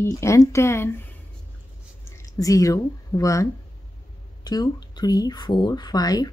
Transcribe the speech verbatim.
and ten. zero, one, two, three, four, five,